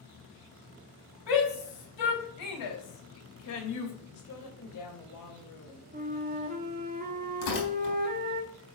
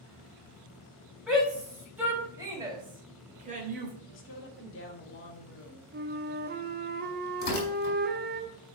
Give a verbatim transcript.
Mister Penis, can you still let them down the wall?